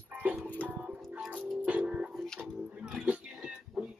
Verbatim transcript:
When you get me